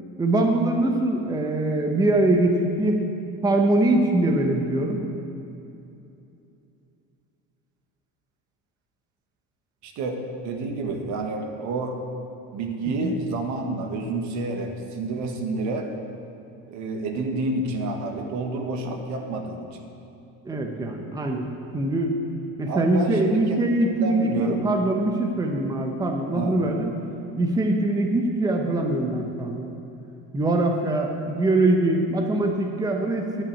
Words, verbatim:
Ve ben bunları nasıl e, bir araya getirip bir harmoni içinde verebiliyorum? İşte dediği gibi yani o bilgiyi zamanla özümseyerek sindire sindire e, edindiğin için abi doldur boşalt yapmadığın için. Evet yani aynen. Şimdi mesela Abi ben lise, şimdi lise kendimden eğitimindeki biliyorum. pardon bir şey söyleyeyim abi pardon Ha, lafını verdim. Lise eğitimindeki hiçbir şey hatırlamıyorum ben şu anda. Coğrafya, biyoloji, matematik ya hepsi